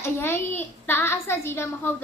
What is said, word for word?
အရင်ဒါအဆက်ကြီးလည်းမဟုတ်